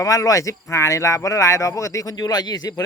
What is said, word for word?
ประมาณร้อยสิบห้านี่ละบ่ได้หลายดอกปกติคนอยู่ร้อยยี่สิบ